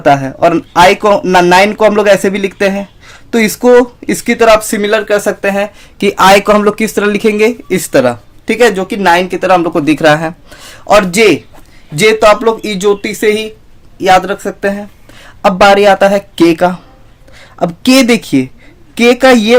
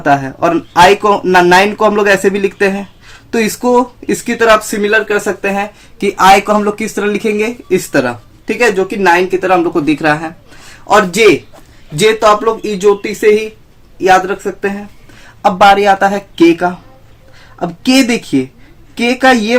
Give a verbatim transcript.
है। और आई को नाइन को हम लोग ऐसे भी लिखते हैं, तो इसको इसकी तरह आप सिमिलर कर सकते हैं कि आई को हम लोग किस तरह लिखेंगे, इस तरह, ठीक है, जो कि नाइन की तरह हम लोग को दिख रहा है। और जे जे तो आप लोग ई ज्योति से ही याद रख सकते हैं। अब बारी आता है के का। अब के देखिए, के का ये